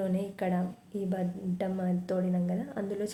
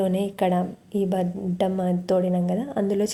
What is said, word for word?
ఇక్కడ ఈ బడ్డమ్మ తోడినాం కదా అందులో